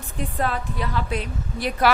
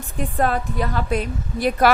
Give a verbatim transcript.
इसके साथ यहाँ पे ये